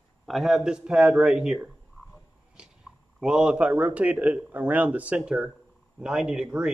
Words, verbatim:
I have this pad right here. Well, if I rotate it around the center ninety degrees,